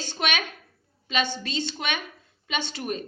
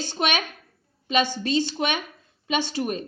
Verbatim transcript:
square plus b square plus two a b.